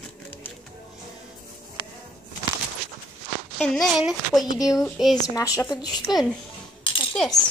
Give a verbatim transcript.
And then what you do is mash it up with your spoon, like this.